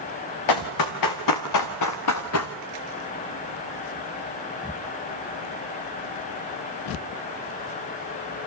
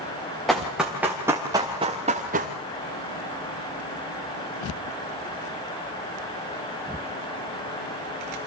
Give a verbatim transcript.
(no speech)